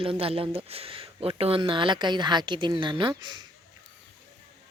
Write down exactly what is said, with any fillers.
ಅಲ್ಲೊಂದು ಅಲ್ಲೊಂದು ಒಟ್ಟು ಒಂದು ನಾಲ್ಕೈದು ಹಾಕಿದ್ದೀನಿ ನಾನು.